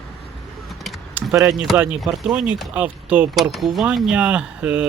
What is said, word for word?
Передній, задній партронік, автопаркування,